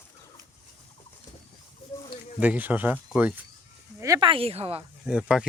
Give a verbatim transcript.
দেখি শশা কই? এটা পাখি খাওয়া। এ পাখি